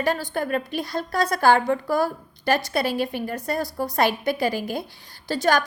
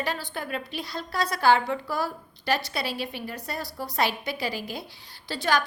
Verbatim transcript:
sudden उसको abruptly हल्का सा कार्डबोर्ड को टच करेंगे फिंगर से, उसको साइड पे करेंगे, तो जो आप